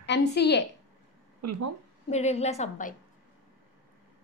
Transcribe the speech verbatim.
MCA full form middle class అబ్బాయి.